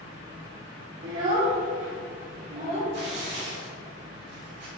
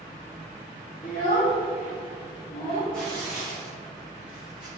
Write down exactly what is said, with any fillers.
Hello? Hello?